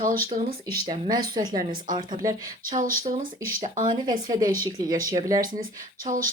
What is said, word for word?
Çalıştığınız işdə məsuliyyətləriniz arta bilər. Çalıştığınız işdə ani vəzifə dəyişikliyi yaşaya bilərsiniz. Çalış